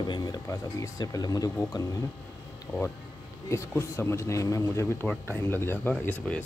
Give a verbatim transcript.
भाई मेरे पास अभी इससे पहले मुझे वो करना है और इसको समझने में मुझे भी थोड़ा टाइम लग जाएगा, इस वजह